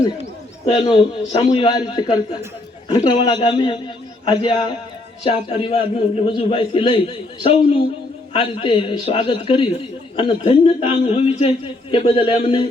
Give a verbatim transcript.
તો એનો સમૂહ આ રીતે કરતા. ઘાટરવાળા ગામે આજે આ શાહ પરિવારનું એટલે વજુભાઈથી લઈ સૌનું આ રીતે સ્વાગત કરી અને ધન્યતા અનુભવી છે. એ બદલ એમને